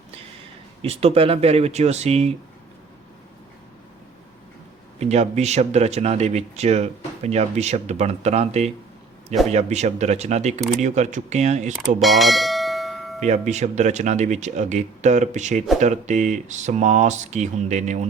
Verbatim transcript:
ਇਸ ਤੋਂ ਪਹਿਲਾਂ ਪਿਆਰੇ ਬੱਚਿਓ ਅਸੀਂ ਪੰਜਾਬੀ ਸ਼ਬਦ ਰਚਨਾ ਦੇ ਵਿੱਚ ਪੰਜਾਬੀ ਸ਼ਬਦ ਬਣਤਰਾਂ ਤੇ ਜਾਂ ਪੰਜਾਬੀ ਸ਼ਬਦ ਰਚਨਾ ਤੇ ਇੱਕ ਵੀਡੀਓ ਕਰ ਚੁੱਕੇ ਹਾਂ। ਇਸ ਤੋਂ ਬਾਅਦ ਪੰਜਾਬੀ ਸ਼ਬਦ ਰਚਨਾ ਦੇ ਵਿੱਚ ਅਗੇਤਰ, ਪਿਛੇਤਰ ਤੇ ਸਮਾਸ ਕੀ ਹੁੰਦੇ ਨੇ